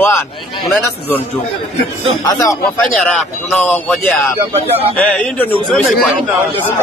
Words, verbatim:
One, unaenda season two. Sasa wafanya haraka, tunaongojea hapa. Eh, hii ndio ni utumishi kwa